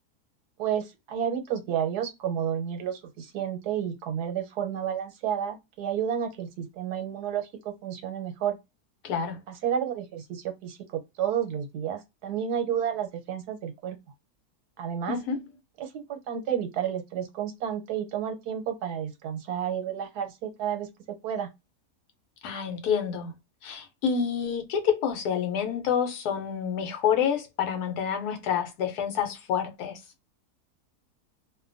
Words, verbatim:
Pues hay hábitos diarios como dormir lo suficiente y comer de forma balanceada que ayudan a que el sistema inmunológico funcione mejor. Claro. Hacer algo de ejercicio físico todos los días también ayuda a las defensas del cuerpo. Además, Ujú. es importante evitar el estrés constante y tomar tiempo para descansar y relajarse cada vez que se pueda. Ah, entiendo. ¿Y qué tipos de alimentos son mejores para mantener nuestras defensas fuertes?